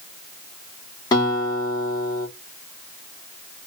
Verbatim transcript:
(no speech)